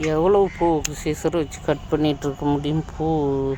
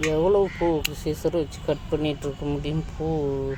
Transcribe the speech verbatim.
எவ்வளோ பூ சீசரை வச்சு கட் பண்ணிகிட்டு இருக்க முடியும் பூ